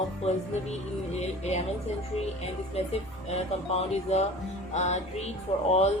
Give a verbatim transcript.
of poisonary in eleventh century, and this massive uh, compound is a uh, treat for all